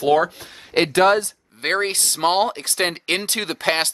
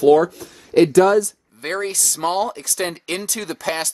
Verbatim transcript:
floor. It does, very small, extend into the past